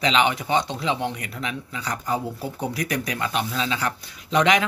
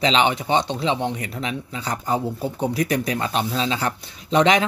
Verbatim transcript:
แต่เราเอาเฉพาะตรงที่เรามองเห็นเท่านั้นนะครับเอาวงกลมๆที่เต็มเต็มอะตอมเท่านั้นนะครับเราได้